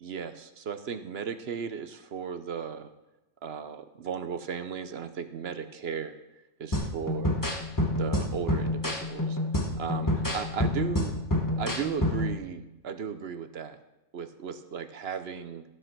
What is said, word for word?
Yes. So I think Medicaid is for the uh, vulnerable families, and I think Medicare is for the older individuals. Um, I, I do, I do agree. I do agree with that. With with like having